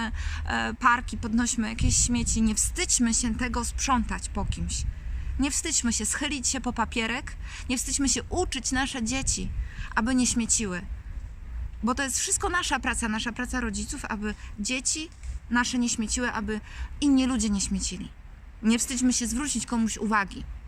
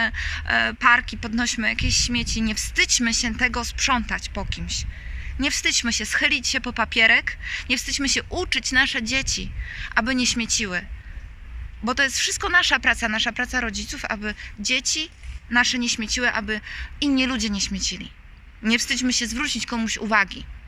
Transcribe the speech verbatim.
parki, podnośmy jakieś śmieci, nie wstydźmy się tego sprzątać po kimś. Nie wstydźmy się schylić się po papierek, nie wstydźmy się uczyć nasze dzieci, aby nie śmieciły. Bo to jest wszystko nasza praca, nasza praca rodziców, aby dzieci nasze nie śmieciły, aby inni ludzie nie śmiecili. Nie wstydźmy się zwrócić komuś uwagi.